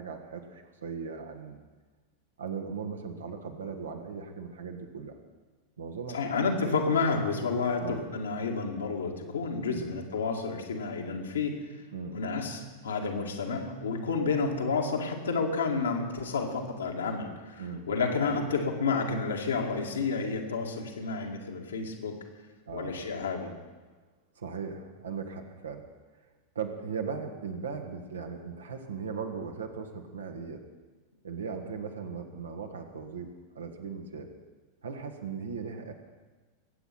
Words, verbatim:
على حياته الشخصيه، عن عن الامور مثلا المتعلقه ببلده، وعن اي حاجه من الحاجات دي كلها. معظمها صحيح، انا اتفق معك، بس والله اعتقد انها ايضا برضو تكون جزء من التواصل الاجتماعي، لان في ناس هذا مجتمع ويكون بينهم تواصل حتى لو كان متصل فقط على العمل. ولكن انا اتفق معك ان الاشياء الرئيسيه هي التواصل الاجتماعي مثل الفيسبوك والاشياء هذه. صحيح، عندك حق فعلا. طب هي بقى البعد، يعني انت حاسس ان هي برضه وسائل التواصل الاجتماعي دي اللي هي عن طريق مثلا مواقع التوظيف على سبيل المثال، هل حاسس ان هي لها